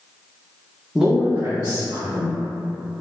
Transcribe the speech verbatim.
Lower price, huh?